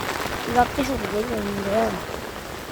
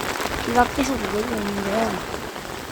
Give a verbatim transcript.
비가 계속 내리고 있는데요.